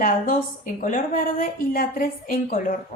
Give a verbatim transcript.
la dos en color verde y la tres en color rojo.